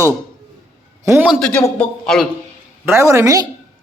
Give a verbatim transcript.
हो, हू म्हणतो ते बघ बघ हळू. ड्रायव्हर आहे मी.